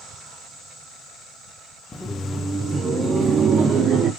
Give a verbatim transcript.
(no speech)